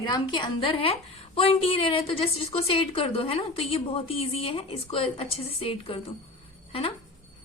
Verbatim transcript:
Diagram के अंदर है वो इंटीरियर है, तो जस्ट इसको सेट कर दो, है ना। तो ये बहुत ही इजी है, इसको अच्छे से सेट कर दो, है ना।